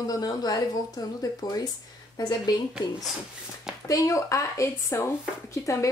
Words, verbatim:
abandonando ela e voltando depois, mas é bem intenso. Tenho a edição, que também